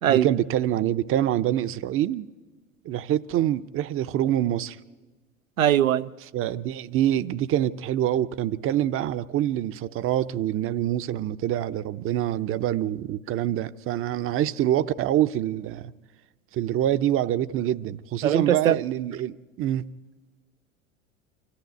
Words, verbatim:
دي كان ايوه. بيتكلم عن ايه؟ بيتكلم عن بني اسرائيل، رحلتهم رحله الخروج من مصر. ايوه ايوه. فدي دي دي كانت حلوه قوي. كان بيتكلم بقى على كل الفترات، والنبي موسى لما طلع لربنا الجبل والكلام ده. فانا انا عشت الواقع قوي في ال- في الروايه دي، وعجبتني جدا، طب خصوصا انت بقى ال... است... ال... ال... مم.